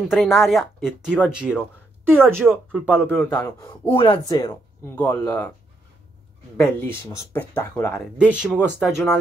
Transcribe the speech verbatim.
entra in aria e tiro a giro, tiro a giro sul palo più lontano, uno a zero, un gol bellissimo, spettacolare, decimo gol stagionale